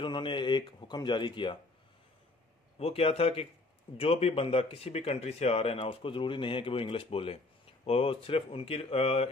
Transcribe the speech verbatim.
उन्होंने एक हुक्म जारी किया। वो क्या था कि जो भी बंदा किसी भी कंट्री से आ रहा है ना, उसको ज़रूरी नहीं है कि वो इंग्लिश बोले, और सिर्फ उनकी